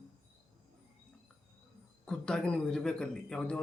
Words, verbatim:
ಖುದ್ದಾಗಿ ನೀವು ಇರಬೇಕಲ್ಲಿ. ಯಾವುದೇ